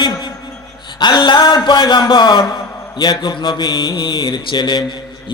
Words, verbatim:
আল্লাহর পয়গম্বর ইয়াকুব নবীর ছেলে